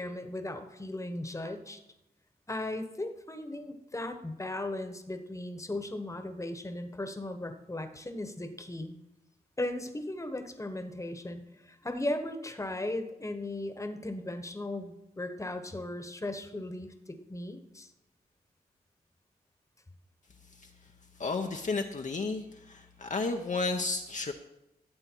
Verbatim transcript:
without feeling judged. I think finding that balance between social motivation and personal reflection is the key. And speaking of experimentation, have you ever tried any unconventional workouts or stress relief techniques? Oh, definitely. I once tried